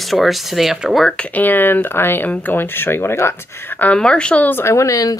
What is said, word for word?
stores today after work, and I am going to show you what I got. Um, Marshalls, I went in